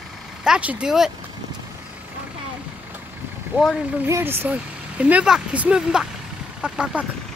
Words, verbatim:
That should do it. Okay. Warden from here this time. Hey, move back. He's moving back. Back, back, back.